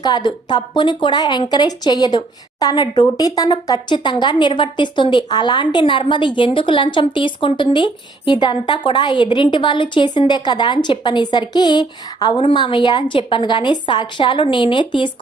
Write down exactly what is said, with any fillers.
కాదు, తప్పుని కూడా ఎంకరేజ్ చేయదు. తన డ్యూటీ తను ఖచ్చితంగా నిర్వర్తిస్తుంది. అలాంటి నర్మద ఎందుకు లంచం తీసుకుంటుంది? ఇదంతా కూడా ఎదిరింటి వాళ్ళు చేసిందే కదా అని చెప్పనేసరికి అవును మామయ్య అని చెప్పాను, కానీ సాక్ష్యాలు నేనే తీసుకు